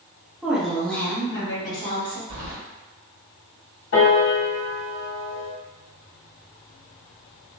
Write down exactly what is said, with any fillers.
"Poor little lamb!" murmured Miss Allison.